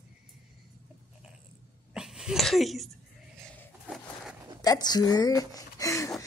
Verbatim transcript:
Guys, that's weird.